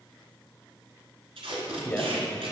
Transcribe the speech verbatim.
Yeah.